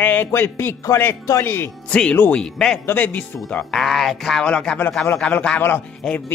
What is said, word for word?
E quel piccoletto lì? Sì, lui. Beh, dove è vissuto? Ah, cavolo, cavolo, cavolo, cavolo, cavolo. È